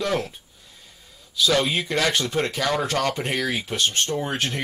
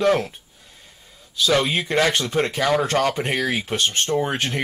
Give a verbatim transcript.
don't. So you could actually put a countertop in here. You could put some storage in here.